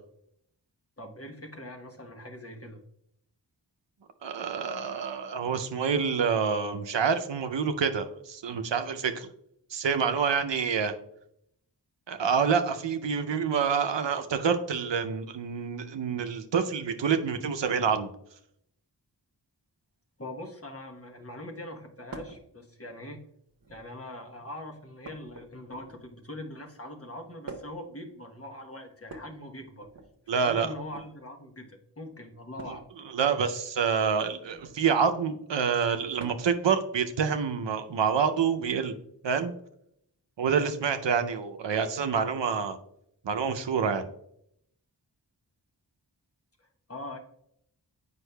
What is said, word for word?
طب ايه الفكرة يعني مثلا من حاجة زي كده؟ آه هو اسمه ايه ال- آه، مش عارف، هم بيقولوا كده بس مش عارف ايه الفكرة. بس هي معلومة يعني. اه لا، في بي بي ما- انا افتكرت ال- ان إن الطفل بيتولد من مئتين وسبعين عظمة. هو بص انا م- المعلومة دي انا ما خدتهاش، بس يعني ايه، يعني انا اعرف ان هي ال- ان لو انت بتتولد بنفس عدد العظم بس هو بيكبر مع الوقت، يعني حجمه بيكبر. لا فممكن لا هو عدد العظم كده، ممكن، الله اعلم. لا بس آه في عظم آه لما بتكبر بيلتحم مع بعضه وبيقل. فاهم؟ هو ده اللي سمعته يعني، وهي اساسا معلومة معلومة مشهورة يعني. اه